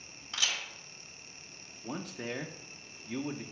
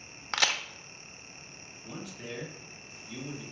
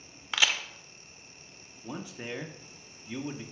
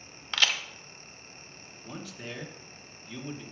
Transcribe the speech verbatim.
Once there, you would